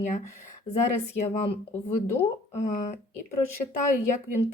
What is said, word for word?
Зараз я вам введу і прочитаю, як він